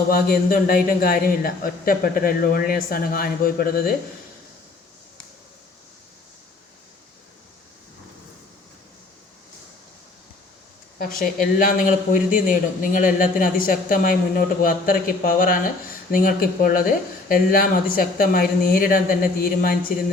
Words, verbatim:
സൗഭാഗ്യം എന്തുണ്ടായിട്ടും കാര്യമില്ല, ഒറ്റപ്പെട്ടൊരു ലോൺലിനെസ്സാണ് അനുഭവപ്പെടുന്നത്. പക്ഷേ എല്ലാം നിങ്ങൾ പൊരുതി നേടും. നിങ്ങളെല്ലാത്തിനും അതിശക്തമായി മുന്നോട്ട് പോകും. അത്രയ്ക്ക് പവറാണ് നിങ്ങൾക്കിപ്പോൾ ഉള്ളത്. എല്ലാം അതിശക്തമായി നേരിടാൻ തന്നെ തീരുമാനിച്ചിരുന്നു.